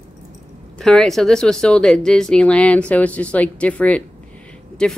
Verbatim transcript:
Alright, so this was sold at Disneyland, so it's just like different